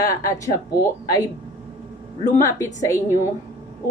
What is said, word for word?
at siya po ay lumapit sa inyo